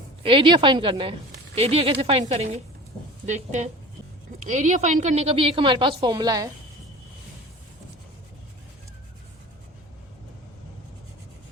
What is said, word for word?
Area find करना है। Area कैसे फाइंड करेंगे देखते हैं। एरिया फाइंड करने का भी एक हमारे पास फॉर्मूला है।